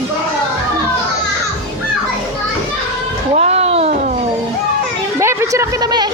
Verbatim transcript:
Wow! Be, picture kita, Be.